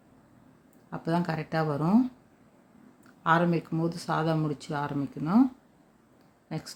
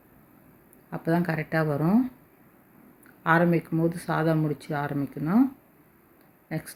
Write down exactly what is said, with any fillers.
அப்போ தான் கரெக்டாக வரும். ஆரம்பிக்கும் போது சாதா முடிச்சு ஆரம்பிக்கணும். நெக்ஸ்ட்